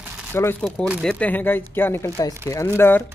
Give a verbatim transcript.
चलो इसको खोल देते हैं गाइस, क्या निकलता है इसके अंदर।